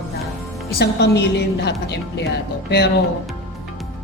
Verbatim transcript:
na isang pamilya yung lahat ng empleyado. Pero